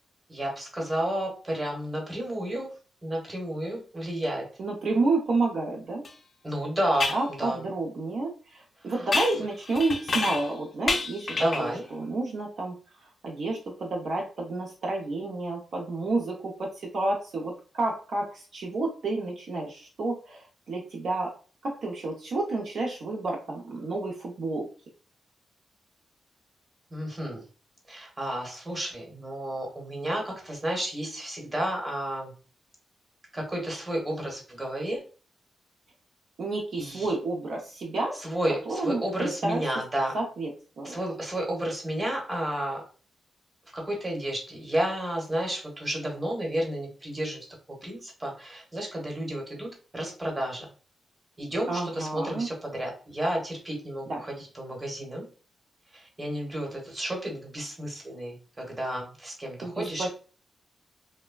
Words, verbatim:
Я б сказала, прям напрямую напрямую влияет. Напрямую помогает, да? Ну да, А да. подробнее? Вот давай начнем с малого. Вот знаешь, если такое, Давай. что нужно там одежду подобрать под настроение, под музыку, под ситуацию. Вот как, как, с чего ты начинаешь? Что для тебя, как ты вообще, вот с чего ты начинаешь выбор там новой футболки? Мгм. А, слушай, но у меня как-то, знаешь, есть всегда, а, какой-то свой образ в голове. Некий свой И образ себя, свой свой которому ты образ стараешься меня, с да. соответствовать. Свой свой образ меня, а, в какой-то одежде. Я, знаешь, вот уже давно, наверное, не придерживаюсь такого принципа. Знаешь, когда люди вот идут: распродажа. Идем, что-то смотрим Ага, всё подряд. Я терпеть не могу да. ходить по магазинам. Я не люблю вот этот шопинг бессмысленный, когда ты с кем-то Без ходишь.